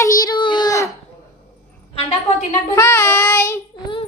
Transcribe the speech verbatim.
Hiru. Anda kok tindak. Hai.